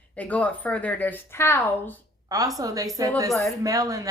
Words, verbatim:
They go up further. There's towels. Also, they said the smell in the